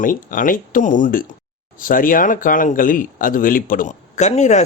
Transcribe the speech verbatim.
அனைத்தும் உண்டு. சரியான காலங்களில் அது வெளிப்படும். கன்னிராசி